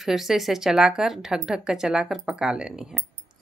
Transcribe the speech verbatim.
फिर से इसे चलाकर ढक ढक कर चलाकर पका लेनी है।